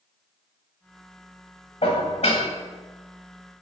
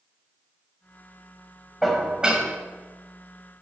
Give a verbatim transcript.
(no speech)